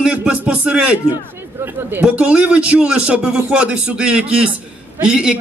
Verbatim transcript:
них безпосередньо. Бо коли ви чули, щоб виходив сюди якийсь і, і